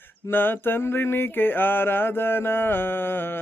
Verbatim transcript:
నా తండ్రి నీకే ఆరాధన.